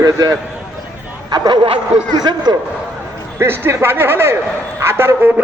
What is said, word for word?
আপনারা ওয়াজ বুঝতেছেন তো? বৃষ্টির পানি হলে আটার